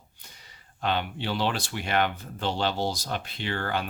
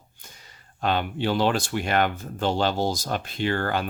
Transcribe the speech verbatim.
Um, you'll notice we have the levels up here on